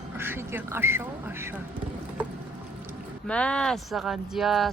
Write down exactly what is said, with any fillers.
Шитер ашау аша. Мәссаған диас